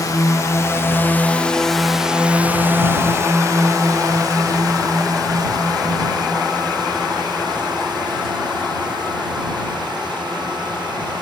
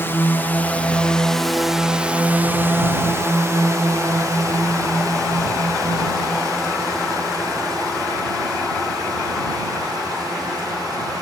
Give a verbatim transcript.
(no speech)